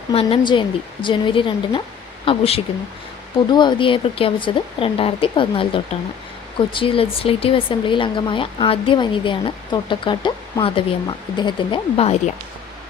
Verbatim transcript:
മന്നം ജയന്തി ജനുവരി രണ്ടിന് ആഘോഷിക്കുന്നു. പൊതു അവധിയായി പ്രഖ്യാപിച്ചത് രണ്ടായിരത്തി പതിനാല് തൊട്ടാണ്. കൊച്ചി ലെജിസ്ലേറ്റീവ് അസംബ്ലിയിൽ അംഗമായ ആദ്യ വനിതയാണ് തോട്ടക്കാട്ട് മാധവിയമ്മ, ഇദ്ദേഹത്തിൻ്റെ ഭാര്യ.